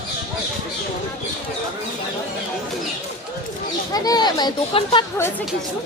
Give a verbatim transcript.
এখানে দোকানপাট হয়েছে কিছু।